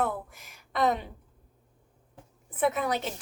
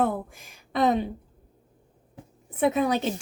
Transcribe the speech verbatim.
Oh, um, so kind of like a